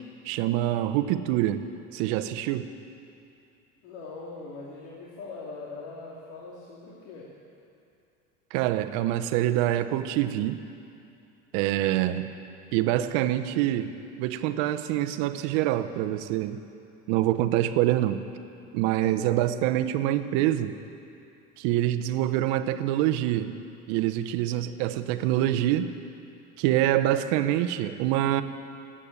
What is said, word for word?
Chama Ruptura. Você já assistiu? Não, mas eu já ouvi falar. Ela, ela fala sobre o quê? Cara, é uma série da Apple T V. É, e basicamente, vou te contar assim a sinopse geral para você. Não vou contar spoiler não. Mas é basicamente uma empresa que eles desenvolveram uma tecnologia e eles utilizam essa tecnologia que é basicamente uma